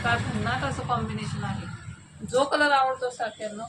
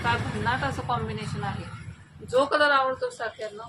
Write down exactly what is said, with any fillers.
का भन्नाट असं कॉम्बिनेशन आहे. जो कलर आवडतो साथ्यांना